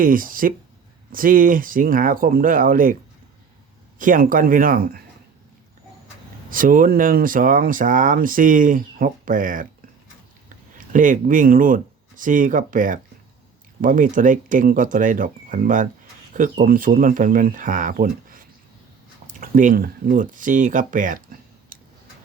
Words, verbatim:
ที่สิบสี่สิงหาคมเด้อเอาเลขเคียงก่อนพี่น้องศูนย์หนึ่งสองสามสี่หกแปดเลขวิ่งรูดสี่ก็แปดบ่มีตัวใดเก่งก็ตัวใดดอกพันบาทคือกลมศูนย์มันเป็นมันหาพุ่นวิ่งรูดสี่ก็แปด